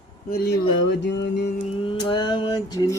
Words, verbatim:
Maliwawa din wani mama